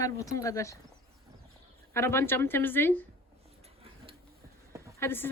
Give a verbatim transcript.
Armutun kadar. Arabanın camını temizleyin. Hadi siz